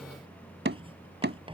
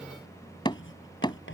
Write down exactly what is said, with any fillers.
(no speech)